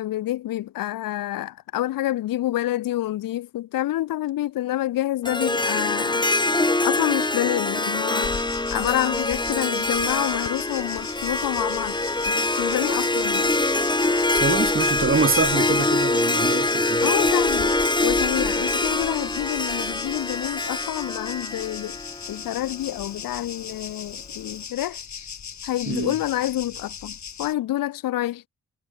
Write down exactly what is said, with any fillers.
بديك بيبقى اول حاجه بتجيبه بلدي ونضيف وبتعمله انت في البيت، انما الجاهز ده بيبقى اصلا مش بلدي، اللي هو عباره عن حاجات كده متجمعه ومهروسه ومخلوطه مع بعض، مش بلدي اصلا. خلاص ماشي، طالما سهل كده كده. اه سهل وسريع. انت كده كده هتجيب ال- هتجيب البانيه متقطع من عند الفراخ او بتاع ال- الفراخ، هيديقوله انا عايزه متقطع، هو هيدولك شرايح